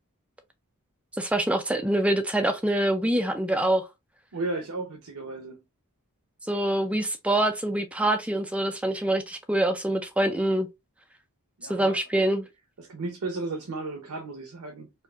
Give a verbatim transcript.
Das war schon auch Zeit 'ne wilde Zeit. Auch 'ne Wii hatten wir auch. Oh ja, ich auch witzigerweise. So Wii Sports und Wii Party und so, das fand ich immer richtig cool, auch so mit Freunden zusammen Ja, spielen. es gibt nichts Besseres als Mario Kart, muss ich sagen.